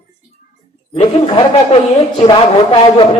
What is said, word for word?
लेकिन घर का कोई एक चिराग होता है जो अपने